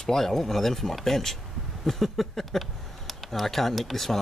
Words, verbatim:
display. I want one of them for my bench. No, I can't nick this one.